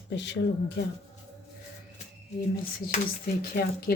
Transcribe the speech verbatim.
Special हो गया। ये मैसेजेस देखे आपके